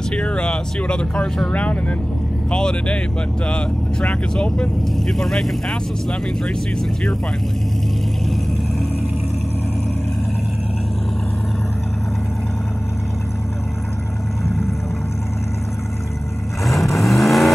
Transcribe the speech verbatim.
Here, uh, see what other cars are around, and then call it a day. But uh, the track is open. People are making passes, so that means race season's here finally.